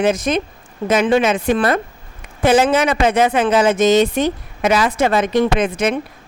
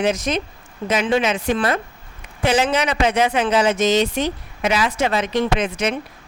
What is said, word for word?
కార్యదర్శి గండు నరసింహ, తెలంగాణ ప్రజా సంఘాల జేఏసీ రాష్ట్ర వర్కింగ్ ప్రెసిడెంట్